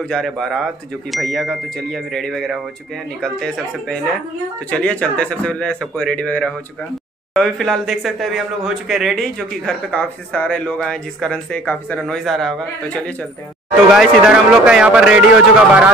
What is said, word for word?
जा रहे बारात जो कि भैया का। तो चलिए अभी रेडी वगैरह हो चुके हैं, निकलते हैं सबसे पहले। तो चलिए चलते हैं, सबसे पहले सबको रेडी वगैरह हो चुका है। तो अभी फिलहाल देख सकते हैं अभी हम लोग हो चुके हैं रेडी, जो कि घर पे काफी सारे लोग आए जिस कारण से काफी सारा नॉइज आ रहा होगा। तो चलिए चलते हैं। तो गाइस इधर हम लोग का यहाँ पर रेडी हो चुका बारात।